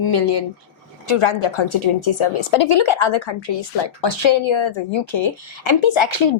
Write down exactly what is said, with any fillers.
million to run their constituency service. But if you look at other countries like Australia, the U K, M Ps actually